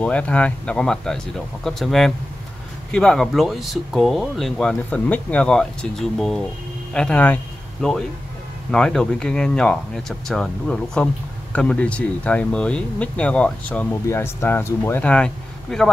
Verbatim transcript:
ét hai đã có mặt tại di động hoa cấp chấm vn. Khi bạn gặp lỗi sự cố liên quan đến phần mic nghe gọi trên Jumbo ét hai, lỗi nói đầu bên kia nghe nhỏ, nghe chập chờn lúc đầu lúc không, cần một địa chỉ thay mới mic nghe gọi cho Mobileye Star Jumbo ét hai. Vì các bạn